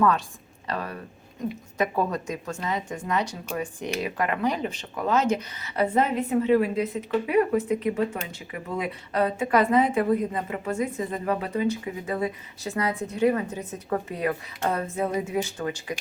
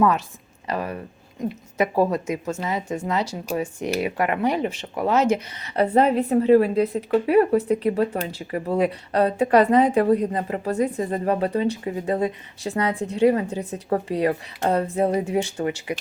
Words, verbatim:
Марс. Такого типу, знаєте, з начинкою, з цією карамеллю в шоколаді. За вісім гривень десять копійок ось такі батончики були. Така, знаєте, вигідна пропозиція. За два батончики віддали шістнадцять гривень тридцять копійок. Взяли дві штучки.